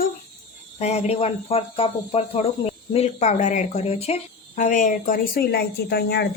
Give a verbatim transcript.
આગળ one fourth cup ઉપર થોડુંક મિલ્ક પાવડર એડ કર્યો છે. હવે એડ કરીશું ઇલાયચી, તો અહીંયા અડધી